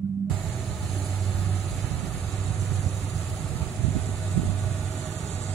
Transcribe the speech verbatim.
(no speech)